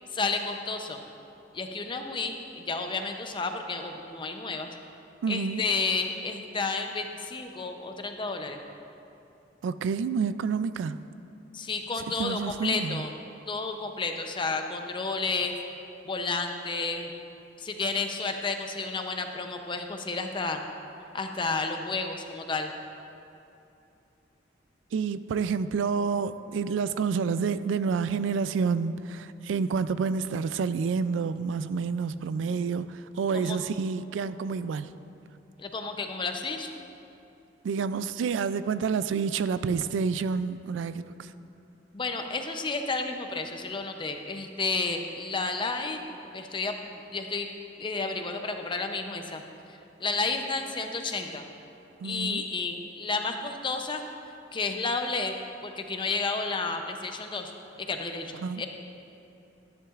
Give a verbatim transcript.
sale costoso. Y aquí una Wii, ya obviamente usada porque no hay nuevas, uh-huh. este, está en veinticinco o treinta dólares. Ok, muy económica. Sí, con sí, todo completo, todo completo, o sea, controles, volantes. Si tienes suerte de conseguir una buena promo, puedes conseguir hasta, hasta los juegos como tal. Y, por ejemplo, las consolas de, de nueva generación, ¿en cuánto pueden estar saliendo, más o menos, promedio? ¿O eso sí quedan como igual? ¿Como que como la Switch? Digamos, sí, haz de cuenta la Switch o la PlayStation o la Xbox. Bueno, eso sí está al mismo precio, sí lo noté. Este, la Lite, estoy, a, yo estoy eh, averiguando para comprar la misma esa. La Lite está en ciento ochenta. Mm. Y, y la más costosa, que es la O L E D, porque aquí no ha llegado la PlayStation dos, es que la PlayStation, oh. eh,